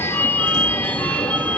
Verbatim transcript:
(no speech)